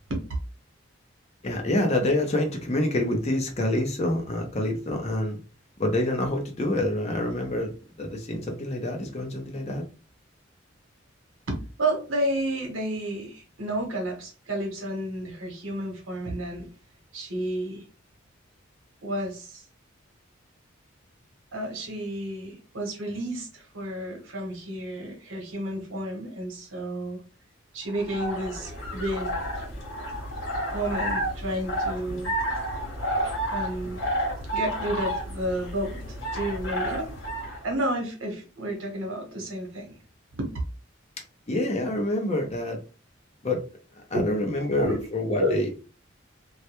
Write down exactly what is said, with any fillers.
Yeah, yeah, that they are trying to communicate with this Calypso, uh, Calypso, and but they don't know how to do it. I remember that they seen something like that. It's going something like that. Well, they they know Calypso, Calypso in her human form, and then she was uh, she was released for from her her human form, and so she became this big woman trying to um, get rid of the gold. Do you remember? I don't know if if we're talking about the same thing. Yeah, I remember that, but I don't remember for what they